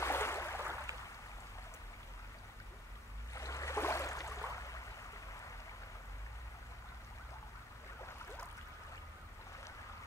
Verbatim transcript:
(no speech)